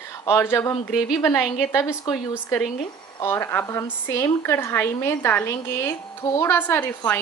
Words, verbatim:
और जब हम ग्रेवी बनाएंगे तब इसको यूज़ करेंगे। और अब हम सेम कढ़ाई में डालेंगे थोड़ा सा रिफाइंड